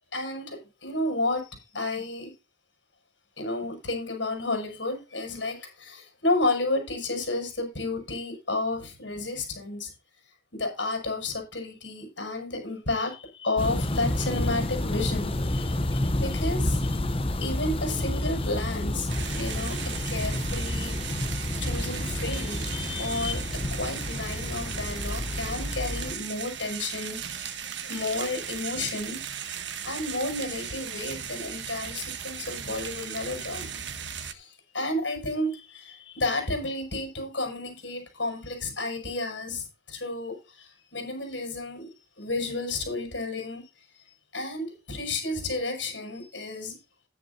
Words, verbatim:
And you know what I you know think about Hollywood is like, you know Hollywood teaches us the beauty of resistance, the art of subtlety, and the impact of that cinematic vision. Because even a single glance, you know, a carefully chosen frame or a quiet line of dialogue can carry more tension, more emotion, and more narrative weight than an entire sequence of Bollywood melodrama. And I think that ability to communicate complex ideas through minimalism, visual storytelling, and precious direction is